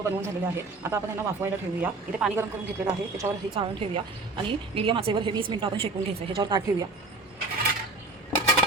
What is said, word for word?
बनवून झालेले आहेत. आता आपण यांना वाफवायला ठेवूया. इथे पाणी गरम करून घेतलेलं आहे, त्याच्यावर हे चाळण ठेवूया आणि मीडियम आचेवर हे वीस मिनिटं आपण शेकून घ्यायचं. ह्याच्यावर ताट ठेवूया.